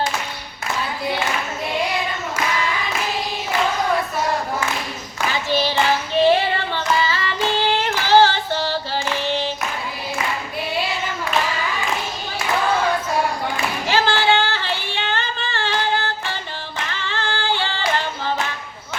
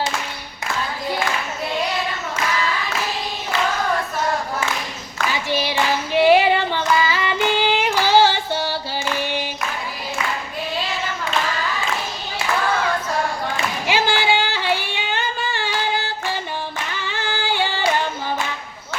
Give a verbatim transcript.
આજે રંગે રમવાની હોશ ઘણી આજે રંગે રમવાની હોશ ઘણી આજે રંગે રમવાની હોશ ઘણી એ મારા હૈયા મારા ખન માય રમવા